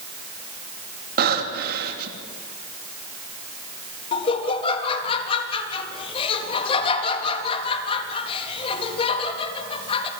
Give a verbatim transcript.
(no speech)